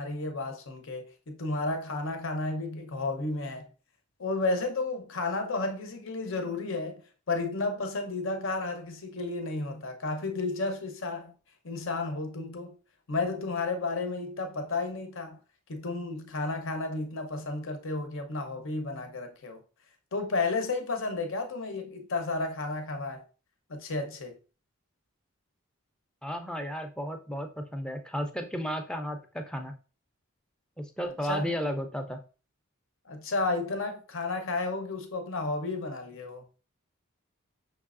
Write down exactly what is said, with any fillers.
ये बात सुन के कि तुम्हारा खाना खाना भी एक हॉबी में है। और वैसे तो खाना तो हर किसी के लिए ज़रूरी है, पर इतना पसंदीदा कार्य हर किसी के लिए नहीं होता। काफ़ी दिलचस्प इंसान इंसान हो तुम तो। मैं तो तुम्हारे बारे में इतना पता ही नहीं था कि तुम खाना खाना भी इतना पसंद करते हो कि अपना हॉबी ही बना के रखे हो। तो पहले से ही पसंद है क्या तुम्हें ये इतना सारा खाना खाना है? अच्छे अच्छे। हाँ हाँ यार, बहुत बहुत पसंद है, खास करके माँ का हाथ का खाना। उसका अच्छा। स्वाद ही अलग होता था। अच्छा, इतना खाना खाए हो कि उसको अपना हॉबी ही बना लिए हो।